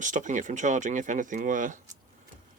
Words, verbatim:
stopping it from charging if anything were.